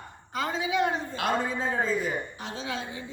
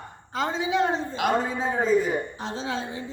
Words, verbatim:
அவனுக்கு என்ன கிடைக்குது? அவனுக்கு என்ன கிடைக்குது? அதனால வேண்டி